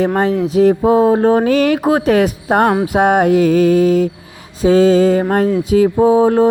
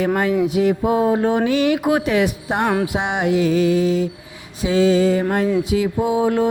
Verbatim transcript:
మంచి పూలు నీకు తెస్తాం సాయి, సే మంచి పూలు